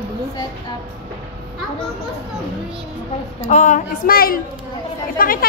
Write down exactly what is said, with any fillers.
Set up. Ako gusto green. Oh, smile. Ipakita